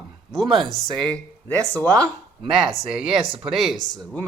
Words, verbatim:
Woman say, "That's all." Man say, "Yes, please." Woman